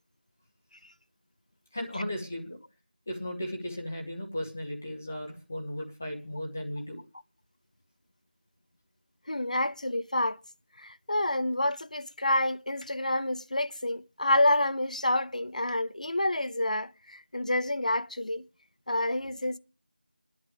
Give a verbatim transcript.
And honestly, bro, if notification had, you know, personalities, our phone would fight more than we do. Hmm, actually, facts. And WhatsApp is crying, Instagram is flexing, Alarm is shouting, and email is uh, judging actually. Uh, he's his